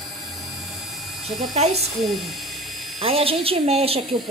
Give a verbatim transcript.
Chega a estar escuro. Aí a gente mexe aqui o